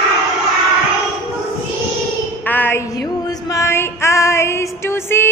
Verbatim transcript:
I use my eyes to see.